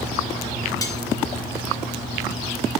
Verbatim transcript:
(no speech)